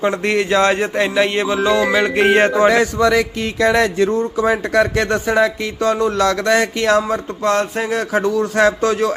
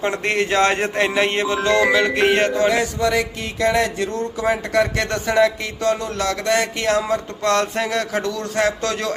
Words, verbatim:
ਦੀ ਇਜਾਜ਼ਤ ਐਨ ਆਈ ਏ ਵੱਲੋਂ ਮਿਲ ਗਈ ਹੈ। ਤੁਹਾਡਾ ਇਸ ਬਾਰੇ ਕੀ ਕਹਿਣਾ ਹੈ ਜਰੂਰ ਕਮੈਂਟ ਕਰਕੇ ਦੱਸਣਾ। ਕੀ ਤੁਹਾਨੂੰ ਲੱਗਦਾ ਹੈ ਕਿ ਅਮਰਤਪਾਲ ਸਿੰਘ ਖਡੂਰ ਸਾਹਿਬ ਤੋਂ ਜੋ